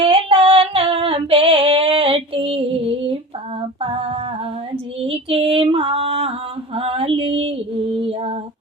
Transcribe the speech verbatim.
नन बेटी पापा जी के महलिया।